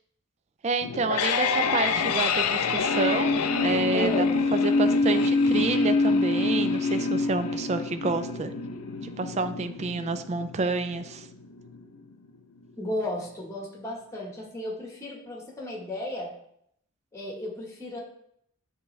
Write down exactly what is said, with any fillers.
É, então, além dessa parte da degustação, é, dá pra fazer bastante trilha também. Não sei se você é uma pessoa que gosta de passar um tempinho nas montanhas. Gosto, gosto bastante. Assim, eu prefiro, para você ter uma ideia, é, eu prefiro.